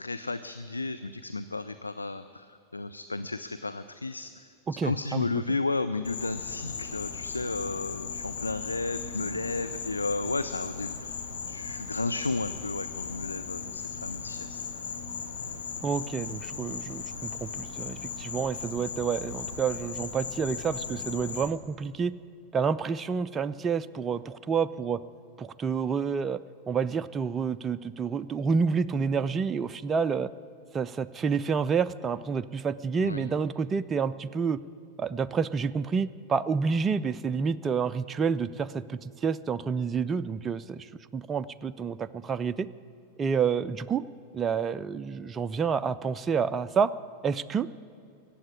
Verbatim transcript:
très fatigué, mais qui se mettent pas répara heu, c'est pas une sieste réparatrice. OK. C'est Ah aussi oui, me OK. lever, ouais, au milieu d'un cycle, heu, tu sais, heu, en plein rêve, me lève et heu, ouais, ça fait je suis grinchon un peu, ouais, quand je me lève, heu, dans cette période sieste. OK, donc je re je je comprends plus, heu, effectivement et ça doit être ouais, en tout cas, je j'empathie avec ça parce que ça doit être vraiment compliqué. Tu as l'impression de faire une sieste pour, heu, pour toi, pour, heu, pour te re on va dire te re te te te re te renouveler ton énergie et au final, heu, ça ça te fait l'effet inverse. Tu as l'impression d'être plus fatigué, mais d'un autre côté, tu es un petit peu, bah, d'après ce que j'ai compris, pas obligé, mais c'est limite, heu, un rituel de te faire cette petite sieste entre midi et deux. Donc heu, c'est je je comprends un petit peu ton ta contrariété et heu, du coup, la j'en viens à à penser à à ça. Est-ce que